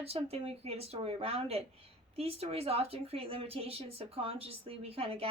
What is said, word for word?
something, we create a story around it. These stories often create limitations subconsciously. We kind of